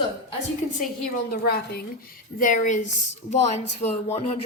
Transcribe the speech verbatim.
So, as you can see here on the wrapping, there is lines for one hundred